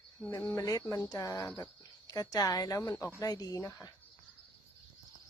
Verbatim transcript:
เมล็ดมันจะแบบกระจายแล้วมันออกได้ดีนะคะ